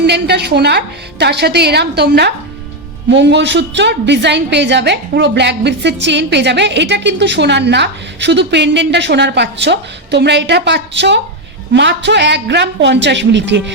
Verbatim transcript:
পেন্ডেন্টটা সোনার, তার সাথে এরম তোমরা মঙ্গলসূত্র ডিজাইন পেয়ে যাবে, পুরো ব্ল্যাক বিটসের চেন পেয়ে যাবে। এটা কিন্তু সোনার না, শুধু পেন্ডেন্টটা সোনার পাচ্ছ তোমরা। এটা পাচ্ছ মাত্র এক গ্রাম পঞ্চাশ মিলিতে।